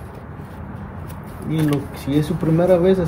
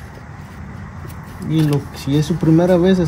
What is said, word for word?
Y, lo, si es su primera vez